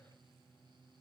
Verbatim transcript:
(no speech)